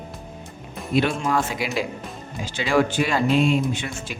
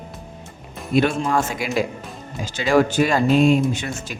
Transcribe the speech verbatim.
ఈరోజు మా second day. Yesterday వచ్చి అన్ని మిషన్స్ చెక్